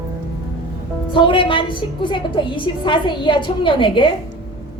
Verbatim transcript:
서울의 만 십구 세부터 이십사 세 이하 청년에게